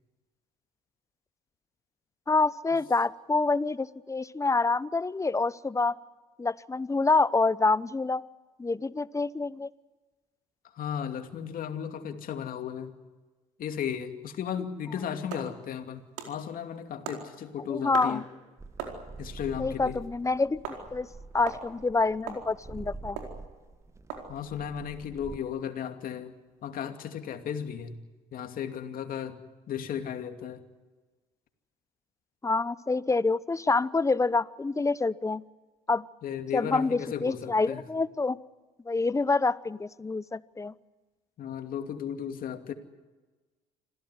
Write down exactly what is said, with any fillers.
हाँ, फिर रात को वही ऋषिकेश में आराम करेंगे और सुबह लक्ष्मण झूला और राम झूला ये भी दे- देख लेंगे। हाँ, लक्ष्मण झूला राम झूला काफी अच्छा बना हुआ है। ये सही है। उसके बाद पीटर्स आश्रम जा सकते हैं अपन। वहाँ सुना है मैंने, काफी अच्छी अच्छी फोटोज आती हैं हाँ, इंस्टाग्राम सही के कहा लिए। तुमने, मैंने भी पीटर्स आश्रम के बारे में बहुत सुन रखा है। वहाँ सुना है मैंने कि लोग योगा करने आते हैं। वहाँ का अच्छे अच्छे कैफेज भी हैं जहाँ से गंगा का दृश्य दिखाई देता है। हाँ, सही कह रहे हो, फिर शाम को रिवर राफ्टिंग के लिए चलते हैं। अब जब रिवर हम राफ्टिंग कैसे भूल ऋषिकेश जा ही सकते हैं। रहे हैं तो वही रिवर राफ्टिंग कैसे भूल सकते हैं। हाँ, लोग तो दूर दूर से आते हैं।